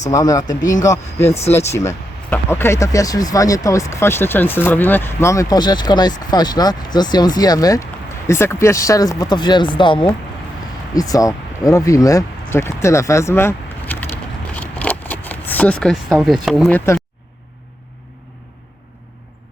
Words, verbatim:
co mamy na tym bingo, więc lecimy. Okej, okay, to pierwsze wyzwanie to jest kwaśne challenge, co zrobimy. Mamy porzeczkę, ona jest kwaśna, zaraz ją zjemy. Jest jako pierwszy challenge, bo to wziąłem z domu. I co? Robimy. Czekaj, tyle wezmę. Wszystko jest tam, wiecie, umyte.